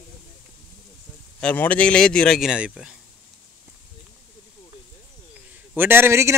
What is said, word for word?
Motor cycle ஏற்றி இறக்கினா அது இப்போ வீட்டாரம் இருக்கணும்.